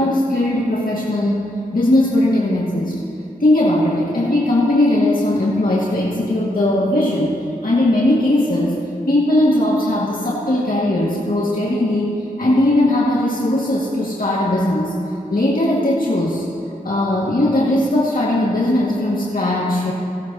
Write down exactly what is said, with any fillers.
skilled professional business wouldn't even exist. Think about it, like every company relies on employees to execute the vision, and in many cases, people in jobs have the subtle careers, grow steadily, and don't even have the resources to start a business. Later, if they choose, uh, you know, the risk of starting a business from scratch